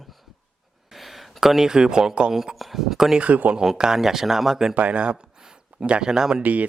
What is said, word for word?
ก็นี่คือผลกองก็นี่คือผลของการอยากชนะมากเกินไปนะครับอยากชนะมันดี